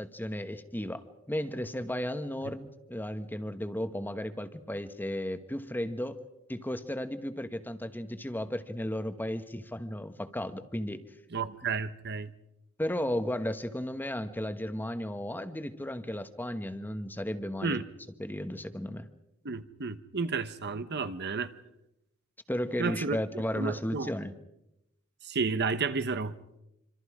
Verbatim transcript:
stagione estiva. Mentre se vai al nord, anche Nord Europa o magari qualche paese più freddo, ti costerà di più perché tanta gente ci va perché nei loro paesi fanno, fa caldo. Quindi, Ok, ok. però guarda, secondo me anche la Germania o addirittura anche la Spagna non sarebbe male in Mm, questo periodo, secondo me. mm, mm. Interessante, va bene. Spero che Grazie riuscirai per a trovare una no. soluzione. Sì, dai, ti avviserò.